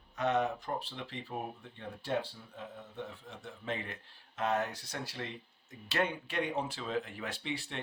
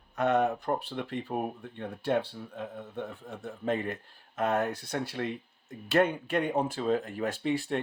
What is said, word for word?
Uh, props to the people that you know, the devs and, uh, that, have, uh, that have made it. Uh, it's essentially getting getting it onto a, a U S B stick.